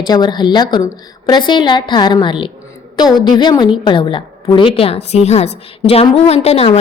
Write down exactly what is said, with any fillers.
त्याच्यावर हल्ला करून प्रसेनला ठार मारले. तो दिव्यमणी पळवला. पुढे त्या सिंहास जांबुवंत नावा